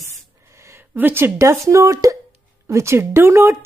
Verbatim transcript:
which does not, which do not